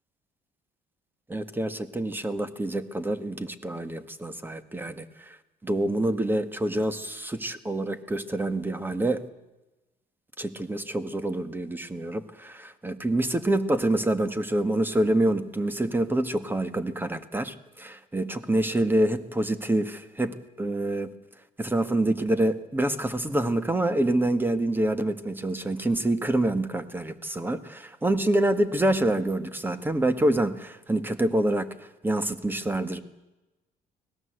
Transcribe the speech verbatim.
Evet, gerçekten inşallah diyecek kadar ilginç bir aile yapısına sahip. Yani doğumunu bile çocuğa suç olarak gösteren bir aile çekilmesi çok zor olur diye düşünüyorum. E, P- mister Peanut Butter mesela ben çok seviyorum. Onu söylemeyi unuttum. mister Peanut Butter çok harika bir karakter. E, çok neşeli, hep pozitif, hep e, etrafındakilere biraz kafası dağınık ama elinden geldiğince yardım etmeye çalışan, kimseyi kırmayan bir karakter yapısı var. Onun için genelde hep güzel şeyler gördük zaten. Belki o yüzden hani köpek olarak yansıtmışlardır.